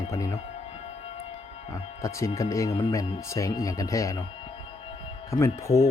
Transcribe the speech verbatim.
พอนี้เนาะตัดสินกันเองมันแม่นแสงอีหยังกันแท้เนาะถ้าเป็นโพ